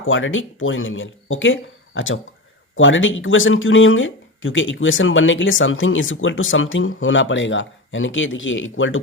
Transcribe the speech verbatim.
Quadratic polynomial. Okay, अच्छा quadratic equation क्यों नहीं होंगे? क्योंकि इक्वेशन बनने के लिए something is equal to something होना पड़ेगा, यानी कि देखिए इक्वल टू